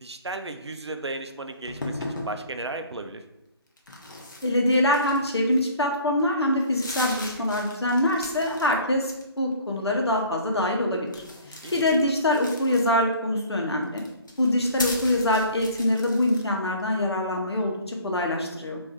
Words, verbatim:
Dijital ve yüz yüze dayanışmanın gelişmesi için başka neler yapılabilir? Belediyeler hem çevrimiçi platformlar hem de fiziksel buluşmalar düzenlerse herkes bu konulara daha fazla dahil olabilir. Bir de dijital okuryazarlık konusu önemli. Bu dijital okuryazarlık eğitimleri de bu imkanlardan yararlanmayı oldukça kolaylaştırıyor.